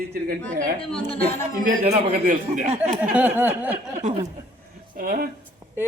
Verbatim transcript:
India జనాభా తెలుస్తుంది